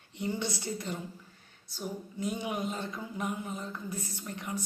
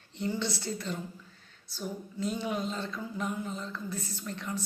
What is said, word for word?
இன்ட்ரெஸ்டே தரும். ஸோ நீங்களும் நல்லா இருக்கணும், நானும் நல்லா இருக்கணும். This is my concept.